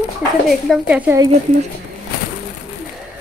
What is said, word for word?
इसे देखना कैसे आएगी इतनी।